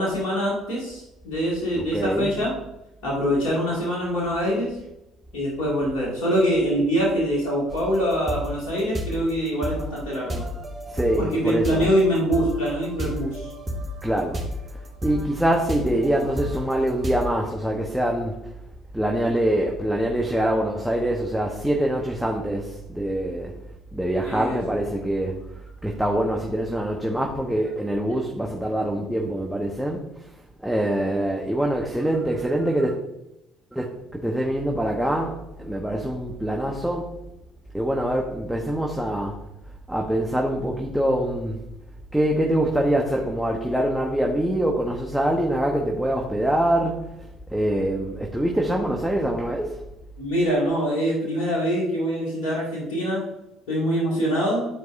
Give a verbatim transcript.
una semana antes de, ese, de okay. esa fecha, aprovechar una semana en Buenos Aires y después volver. Solo que el viaje de Sao Paulo a Buenos Aires creo que igual es bastante largo. Sí, porque por me planeo irme en bus, planeo irme en bus. Claro. Y quizás sí, te diría entonces sumarle un día más, o sea que sean, planearle, planearle llegar a Buenos Aires, o sea, siete noches antes de, de viajar, sí. me parece que, que está bueno, así tenés una noche más, porque en el bus vas a tardar un tiempo, me parece. Eh, y bueno, excelente, excelente que te, te, que te estés viniendo para acá, me parece un planazo. Y bueno, a ver, empecemos a, a pensar un poquito, ¿qué, qué te gustaría hacer? ¿Como alquilar un Airbnb o conoces a alguien acá que te pueda hospedar? Eh, ¿Estuviste ya en Buenos Aires alguna vez? Mira, no, es primera vez que voy a visitar Argentina, estoy muy emocionado.